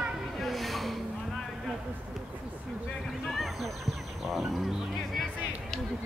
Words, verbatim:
Wow.